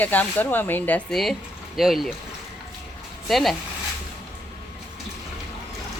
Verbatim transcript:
કામ કરવા માંડ્યા છે, જોઈ લ્યો છે ને